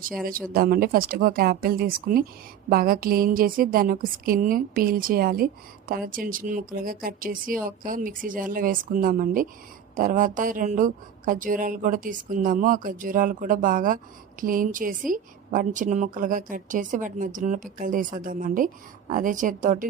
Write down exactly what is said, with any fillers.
చేయాలో చూద్దామండి. ఫస్ట్ ఒక యాపిల్ తీసుకుని బాగా క్లీన్ చేసి దాని ఒక స్కిన్ పీల్ చేయాలి. తర్వాత చిన్న చిన్న ముక్కలుగా కట్ చేసి ఒక మిక్సీ జార్లో వేసుకుందామండి. తర్వాత రెండు ఖర్జూరాలు కూడా తీసుకుందాము. ఆ ఖర్జూరాలు కూడా బాగా క్లీన్ చేసి వాటిని చిన్న ముక్కలుగా కట్ చేసి వాటి మధ్యలో పిక్కలు తీసేద్దామండి. అదే చేతితోటి